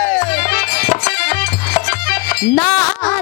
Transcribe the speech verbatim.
না